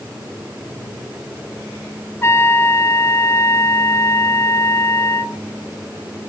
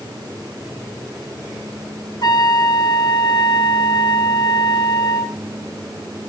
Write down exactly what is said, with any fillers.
(no speech)